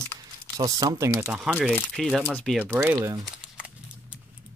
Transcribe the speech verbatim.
Saw something with one hundred H P. That must be a Breloom.